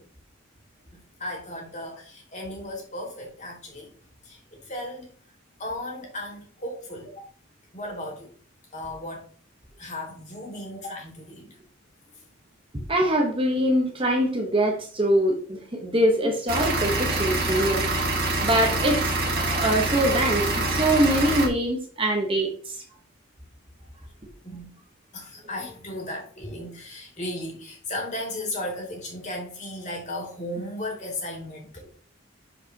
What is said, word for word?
I thought the ending was perfect, actually. It felt earned and hopeful. What about you? Uh, what have you been trying to read? I have been trying to get through this historical fiction series, but it's uh, so dense, so many names and dates. I know that feeling, really. Sometimes historical fiction can feel like a homework assignment.